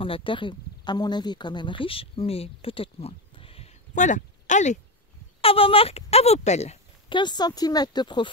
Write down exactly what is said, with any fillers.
La terre est, à mon avis, quand même riche, mais peut-être moins. Voilà, allez, à vos marques, à vos pelles. quinze centimètres de profondeur.